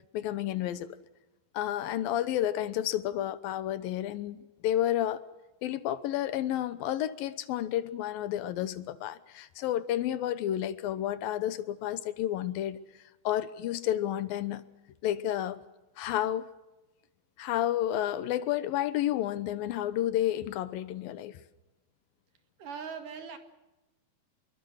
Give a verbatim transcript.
becoming invisible, uh, and all the other kinds of superpower there, and they were uh, really popular, and um, all the kids wanted one or the other superpower. So tell me about you, like uh, what are the superpowers that you wanted or you still want, and uh, like uh, how how uh, like what why do you want them and how do they incorporate in your life? Uh, well,